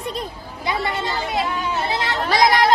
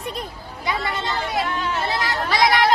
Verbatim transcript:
Sige, dahan-dahan lang. Malalalo.